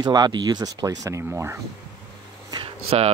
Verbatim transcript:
allowed to use this place anymore. So